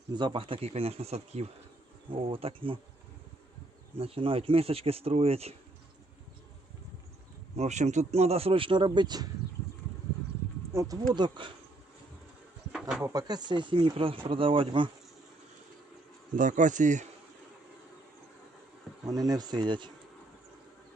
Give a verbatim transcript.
Запах такий, звісно, садків. О, так, ну, починають мисочки строїть. В общем, тут треба срочно робити отводок. Або пакет цієї сім'ї продавати, бо до акації вони не всидять.